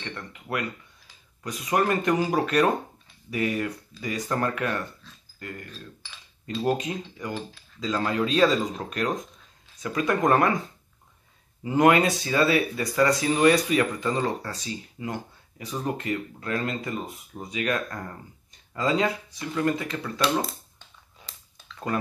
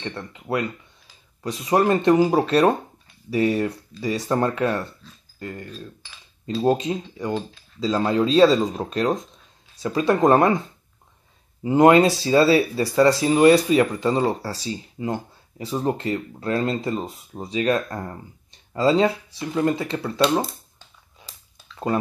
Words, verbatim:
¿Qué tanto? Bueno, pues usualmente un broquero de, de esta marca de Milwaukee, o de la mayoría de los broqueros, se aprietan con la mano. No hay necesidad de, de estar haciendo esto y apretándolo así, no. Eso es lo que realmente los, los llega a, a dañar. Simplemente hay que apretarlo